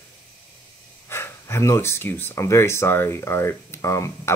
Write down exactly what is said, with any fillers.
I have no excuse. I'm very sorry. All right. Um, I